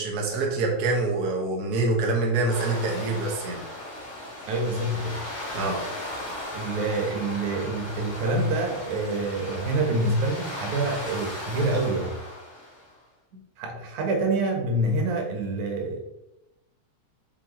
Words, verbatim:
مش مسألة هي بكام و- ومنين وكلام من ده، مسألة تقدير بس يعني. ايوه زي كده. اه. ال- ال- ال- الكلام ده آه، هنا بالنسبه لي حاجه آه، كبيره قوي. ح- حاجه تانية بان هنا ال-